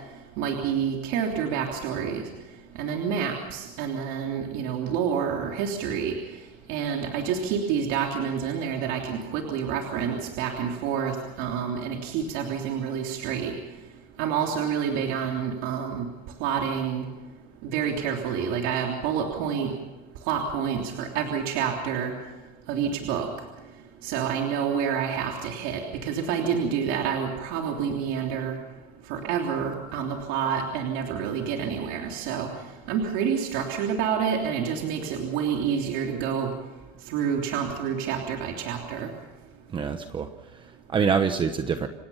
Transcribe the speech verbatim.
might be character backstories, and then maps, and then, you know, lore or history. And I just keep these documents in there that I can quickly reference back and forth, um, and it keeps everything really straight. I'm also really big on um, plotting very carefully. Like, I have bullet point plot points for every chapter of each book, so I know where I have to hit, because if I didn't do that, I would probably meander forever on the plot and never really get anywhere. So I'm pretty structured about it, and it just makes it way easier to go through, chomp through chapter by chapter. Yeah, that's cool. I mean, obviously it's a different